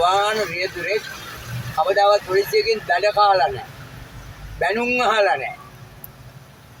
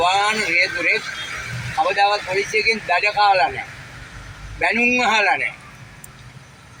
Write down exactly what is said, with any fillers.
රේතු raise කවදාවත් පොලිසියකින් දඩ කාලා නැහැ. බැනුම් අහලා නැහැ.